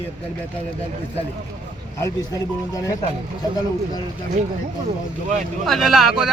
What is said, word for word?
બેતાલીસ હાલ પિસ્તાલીસ બોલો